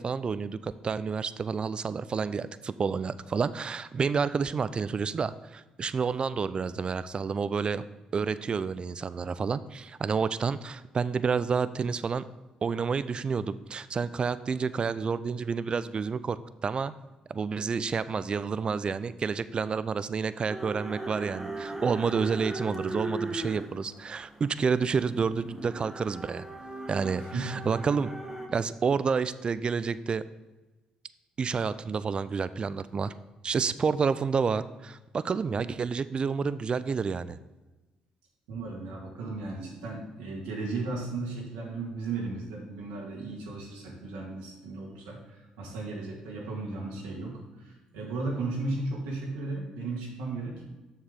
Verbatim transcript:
falan da oynuyorduk. Hatta üniversite falan halı sahalara falan giderdik. Futbol oynardık falan. Benim bir arkadaşım var tenis hocası da. Şimdi ondan doğru biraz da merak saldım. O böyle öğretiyor böyle insanlara falan. Hani o açıdan ben de biraz daha tenis falan oynamayı düşünüyordum. Sen kayak deyince, kayak zor deyince beni biraz gözümü korkuttu ama ya bu bizi şey yapmaz, yıldırmaz yani. Gelecek planlarım arasında yine kayak öğrenmek var yani. Olmadı özel eğitim alırız, olmadı bir şey yaparız. Üç kere düşeriz, dördüncüde kalkarız be. Yani bakalım. Yani orada işte gelecekte iş hayatında falan güzel planlarım var. İşte spor tarafında var. Bakalım ya gelecek bize umarım güzel gelir yani. Umarım ya bakalım yani cidden e, geleceği de aslında şekillendirmek bizim elimizde. Bugünlerde iyi çalışırsak, düzenli disiplinli olursak aslında gelecekte yapamayacağımız şey yok. E, bu arada konuşma için çok teşekkür ederim. Benim çıkmam gerek.